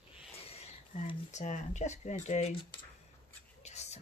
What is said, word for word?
And uh, I'm just going to do just some